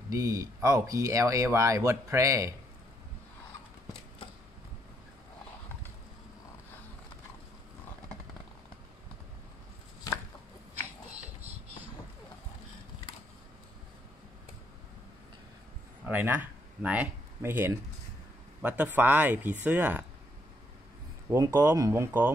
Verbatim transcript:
D อ้าว P L A Y word playอะไรนะไหนไม่เห็นบัตเตอร์ไฟผีเสื้อวงกลมวงกลม